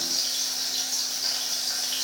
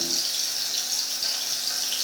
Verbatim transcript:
(no speech)